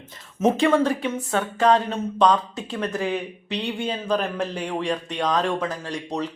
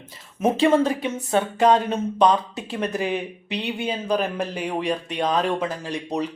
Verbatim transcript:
മുഖ്യമന്ത്രിക്കും സർക്കാരിനും പാർട്ടിക്കുമെതിരെ P V Anwar M L A ഉയർത്തിയ ആരോപണങ്ങൾ ഇപ്പോൾ